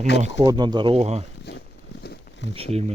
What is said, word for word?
Ходна дорога. Вообще